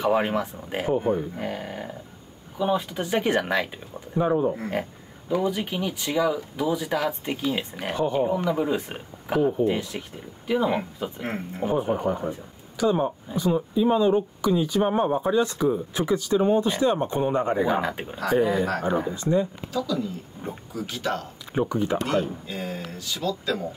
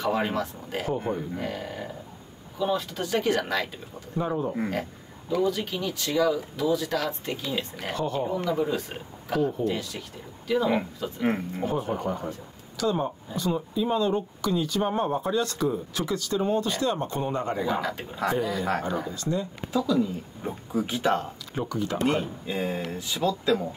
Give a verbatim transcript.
変わりますので、えー、この人たちだけじゃないということです。なるほど。え同時期に違う同時多発的にですね、いろんなブルースが発展してきてるっていうのも一つ面白いところなんですよ。ただまあ、はい、その今のロックに一番まあ分かりやすく直結しているものとしては、まあこの流れがあるわけですね。特にロックギターロックギターに、はい、えー、絞っても